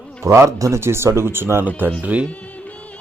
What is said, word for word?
ప్రార్థన చేసి అడుగుచున్నాను తండ్రి,